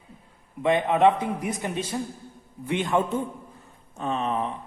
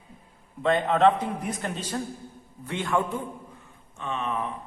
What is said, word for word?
by adopting these conditions, we have to uh,